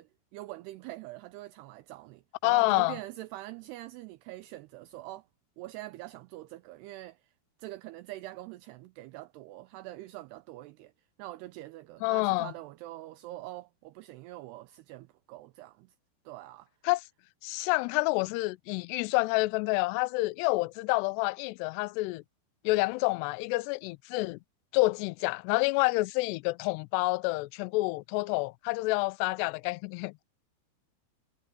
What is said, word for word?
有稳定配合的，他就会常来找你。哦，变成是反正现在是你可以选择说，哦，我现在比较想做这个，因为这个可能这一家公司钱给比较多，他的预算比较多一点，那我就接这个。然后其他的我就说，哦，我不行，因为我时间不够这样子。对啊，他像他如果是以预算下去分配哦，他是因为我知道的话，译者他是有两种嘛，一个是以字做计价，然后另外一个是以一个统包的全部 total， 它就是要杀价的概念。